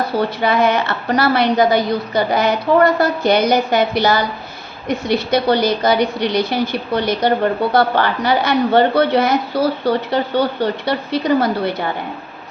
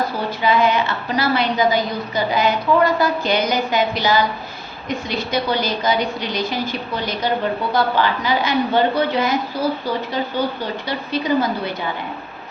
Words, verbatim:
सोच रहा है, अपना माइंड ज़्यादा यूज़ कर रहा है, थोड़ा सा केयरलेस है फिलहाल इस रिश्ते को लेकर, इस रिलेशनशिप को लेकर वर्गो का पार्टनर। एंड वर्गो जो है सोच सोच कर सोच सोच कर फिक्रमंद हुए जा रहे हैं।